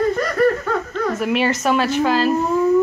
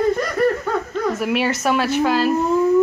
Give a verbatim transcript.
Is Amir so much fun?